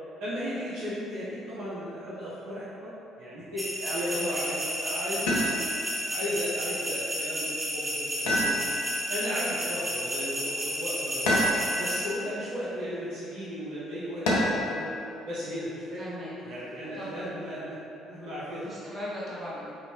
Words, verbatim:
لمّا ييجي يتشمّت أكيد طبعًا هابدأ أقترح بقى، يعني على الله عايز عايزة عايزة كلام حُب. أنا عارف برضه و بس هو ده مش وقته يعني ما تسيبيني ولمّا ييجي وقتي بس هي دي الفكرة. فاهماك، يعني أنا طبعًا مهما مهما عافرت مستوعبة طبعًا.